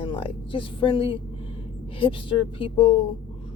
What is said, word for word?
and like just friendly hipster people